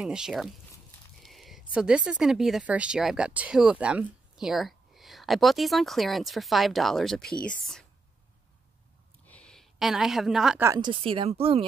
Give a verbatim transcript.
this year. So this is going to be the first year. I've got two of them here. I bought these on clearance for five dollars a piece. And I have not gotten to see them bloom yet.